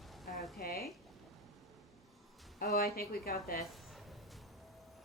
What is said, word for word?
Okay. Oh, I think we got this.